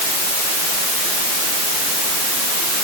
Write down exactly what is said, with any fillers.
(no speech)